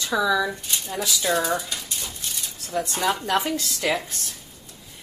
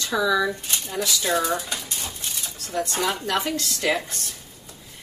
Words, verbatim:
turn and a stir so that's not nothing sticks.